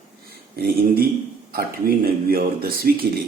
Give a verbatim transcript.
आणि हिंदी आठवी नववी और दसवी के लिए